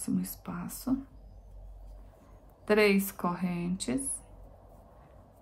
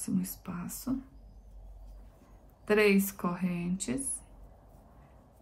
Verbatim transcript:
próximo espaço, três correntes,